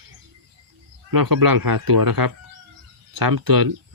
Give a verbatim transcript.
นอกกำลังหาตัวนะครับสามตัว